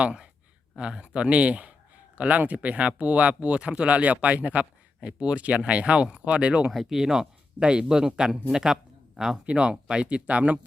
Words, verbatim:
อ่าตอนนี้กำลังจะไปหาปูว่าปูทำธุระเลี้ยวไปนะครับให้ปูเขียนให้เฮ้าข้อได้ลงให้พี่น้องได้เบิ่งกันนะครับเอาพี่น้องไปติดตามน้ำ